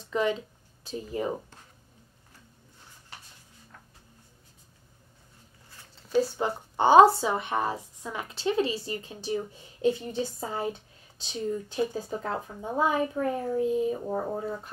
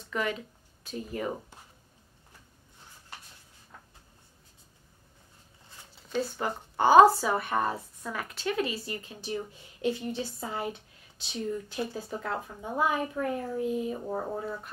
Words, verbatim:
good to you. This book also has some activities you can do if you decide to take this book out from the library or order a copy